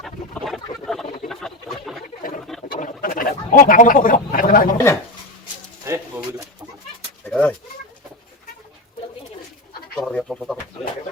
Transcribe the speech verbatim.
Ô, nào không có không có. Này không có nè. Thế, ngồi được. Thầy ơi. Tôi được một số